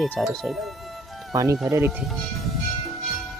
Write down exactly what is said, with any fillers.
चारों साइड पानी भरे रही थे।